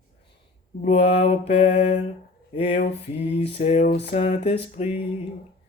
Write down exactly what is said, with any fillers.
Gloire au Père, et au Fils, et au Saint-Esprit,